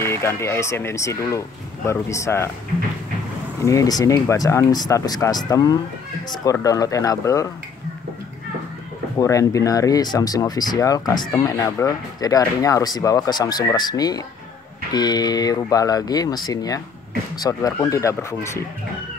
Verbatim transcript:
Ganti I C M M C dulu baru bisa. Ini di sini bacaan status custom, skor download enable, current binary Samsung official, custom enable. Jadi artinya harus dibawa ke Samsung resmi, dirubah lagi mesinnya. Software pun tidak berfungsi.